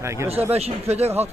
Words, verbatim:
Mesela ben şimdi köyde halk